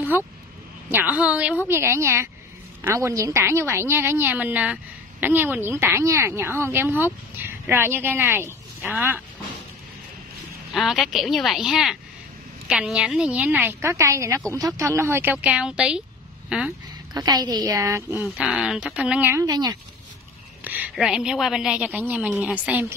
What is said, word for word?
hút nhỏ hơn em hút nha cả nhà. À, Quỳnh diễn tả như vậy nha cả nhà, mình à, lắng nghe Quỳnh diễn tả nha, nhỏ hơn em hút. Rồi như cây này đó, à, các kiểu như vậy ha. Cành nhánh thì như thế này, có cây thì nó cũng thất thân nó hơi cao cao một tí đó. Có cây thì à, thất thân nó ngắn cả nhà. Rồi em sẽ qua bên đây cho cả nhà mình xem.